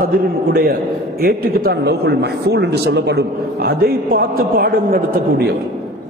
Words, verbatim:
கதிரின் உடைய ஏட்டுக்குத்தான் லௌஹுல் மஹ்ஃபூல் என்று சொல்லப்படும் அதை பார்த்து பாடம் நடத்தக்கூடியவர்.